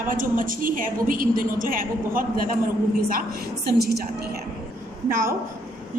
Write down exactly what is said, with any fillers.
जो मछली है वो भी इन दिनों जो है वो बहुत ज़्यादा मरगूब ग़िज़ा समझी जाती है। नाउ